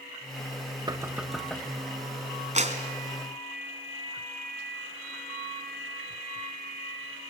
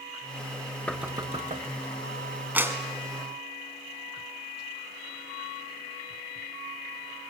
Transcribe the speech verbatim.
(no speech)